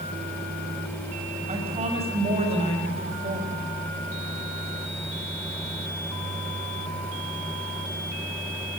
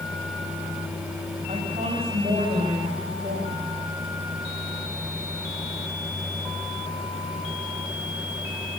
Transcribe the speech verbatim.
I promise more than I can perform.